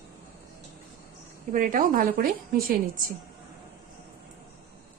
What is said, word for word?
এবার এটাও ভালো করে মিশিয়ে নিচ্ছি।